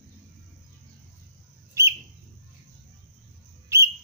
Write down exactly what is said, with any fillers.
(no speech)